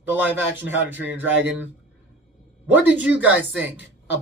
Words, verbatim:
the live action How to Train Your Dragon. What did you guys think